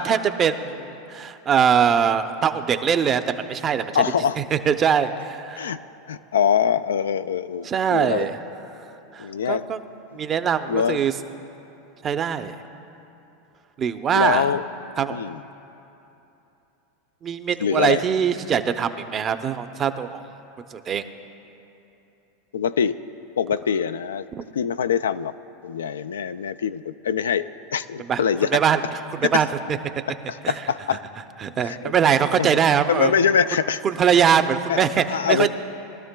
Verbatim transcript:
แทบจะเป็นเตาอบเด็กเล่นเลยแต่มันไม่ใช่แต่มันใช่จริงใช่อ๋อเออเออใช่ก็ก็มีแนะนำก็คือใช้ได้หรือว่าครับมีเมนูอะไรที่อยากจะทำอีกไหมครับถ้าของถ้าตัวของคุณสุดเองปกติปกตินะพี่ไม่ค่อยได้ทำหรอกส่วนใหญ่แม่แม่พี่เป็นคนไม่ให้เป็นบ้านอะไรแม่บ้านคุณแม่บ้านไม่เป็นไรเขาเข้าใจได้ครับไม่ใช่ไหมคุณภรรยาเหมือนคุณแม่ไม่ค่อย